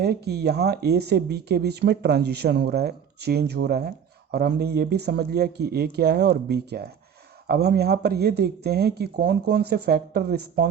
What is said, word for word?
है कि यहाँ ए से बी के बीच में ट्रांजिशन हो रहा है, चेंज हो रहा है, और हमने ये भी समझ लिया कि ए क्या है और बी क्या है। अब हम यहाँ पर ये देखते हैं कि कौन कौन से फैक्टर रिस्पॉन्स